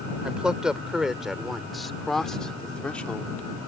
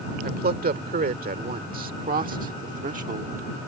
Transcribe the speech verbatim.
I plucked up courage at once, crossed the threshold,